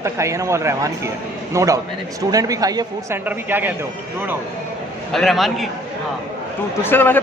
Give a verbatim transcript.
तक खाई है ना वो रहमान की है, नो डाउट। स्टूडेंट भी खाई है, फूड सेंटर भी, क्या कहते हो? नो डाउट रहमान की। हाँ, तू तुझसे तो वैसे